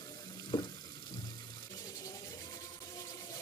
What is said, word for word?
(no speech)